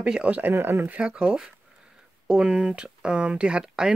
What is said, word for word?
habe ich aus einem An- und Verkauf und ähm, die hat ein